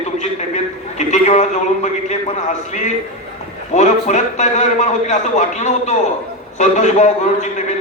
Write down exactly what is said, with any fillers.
तुमची तब्येत किती वेळा जवळून बघितली पण असली पोरं परत तयार निर्माण होतील असं वाटलं नव्हतं. संतोष भाऊ गरुडची तब्येत